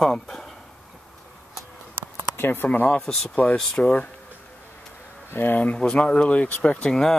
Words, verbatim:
pump. Came from an office supply store and was not really expecting that.